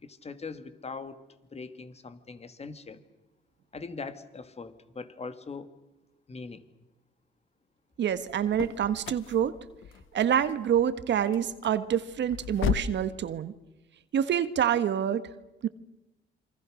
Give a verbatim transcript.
It stretches without breaking something essential. I think that's effort, but also meaning. Yes, and when it comes to growth, aligned growth carries a different emotional tone. You feel tired